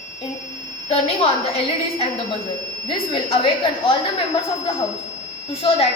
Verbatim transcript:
in turning on the L E Ds and the buzzer. This will awaken all the members of the house to show that